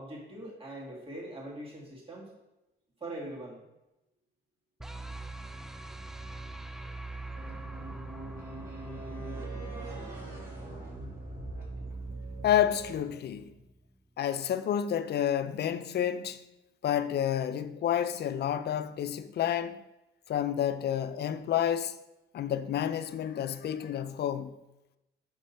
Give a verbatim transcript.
objective and fair evaluation systems for everyone. Absolutely. I suppose that uh, benefit, but uh, requires a lot of discipline from that uh, employees and that management. The speaking of home.